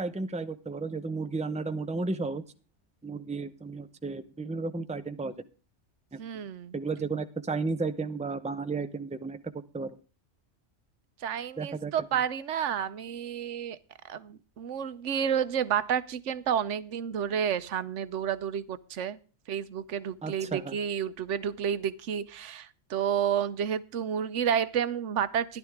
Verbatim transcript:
Item try করতে পারো, যেহেতু মুরগি রান্নাটা মোটামুটি সহজ। মুরগির তুমি হচ্ছে বিভিন্ন রকম তো আইটেম পাওয়া যায়, হুম। সেগুলো যে কোনো একটা চাইনিজ আইটেম বা বাঙালি আইটেম যে কোনো একটা করতে পারো। দেখা চাইনিজ যাক তো এখন। পারি না আমি। আহ, মুরগির ওই যে বাটার চিকেনটা অনেক দিন ধরে সামনে দৌড়াদৌড়ি করছে। ফেসবুকে ঢুকলেই আচ্ছা, দেখি, ইউটিউবে ঢুকলেই দেখি। তো যেহেতু মুরগির আইটেম বাটার